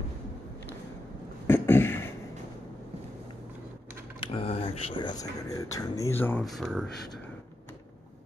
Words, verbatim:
uh, actually, I think I need to turn these on first.